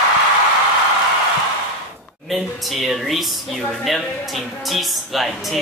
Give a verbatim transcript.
Min tia ris you nem ting tis like